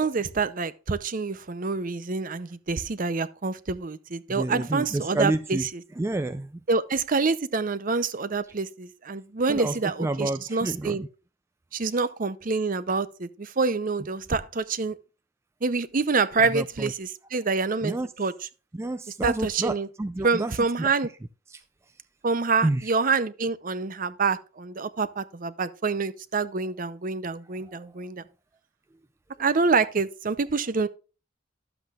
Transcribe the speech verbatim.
once they start like touching you for no reason and you, they see that you're comfortable with it, they'll They they advance to other escalate it. places. Yeah. They'll escalate it and advance to other places. And when When I they was see that talking okay, about, she's not hey saying, God, she's not complaining about it, before you know, they'll start touching maybe even at other private part. places, place that you're not meant to touch. Yes, They yes, start that's what touching that it from that's from it. hand from her your hand being on her back, on the upper part of her back, before you know it start going down, going down, going down, going down. I I don't like it. Some people shouldn't.